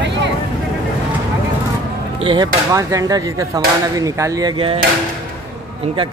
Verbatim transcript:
ये है परवान सेंटर जिसका सामान अभी निकाल लिया गया है। इनका